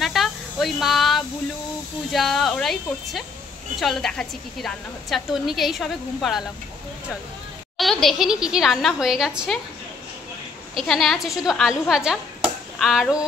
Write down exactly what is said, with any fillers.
রান্নাটা ওই মা বুলু পূজা ওরাই করছে। চলো দেখাচ্ছি কি কি রান্না হচ্ছে। আর তন্নিকে এই সবে ঘুম পাড়ালাম। চলো চলো দেখে নি কি কি রান্না হয়ে গেছে। এখানে আছে শুধু আলু ভাজা, আরও